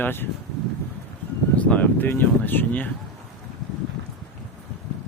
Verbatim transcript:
Не знаю, активні вони чи ні.